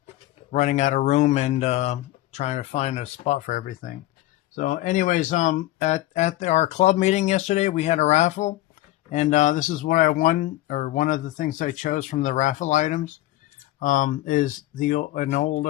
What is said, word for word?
running out of room and uh, trying to find a spot for everything. So anyways, um, at, at the, our club meeting yesterday, we had a raffle. And uh, this is what I won, or one of the things I chose from the raffle items, um, is the an old